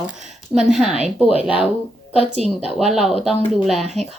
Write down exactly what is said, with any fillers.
มันหายป่วยแล้วก็จริงแต่ว่าเราต้องดูแลให้เขา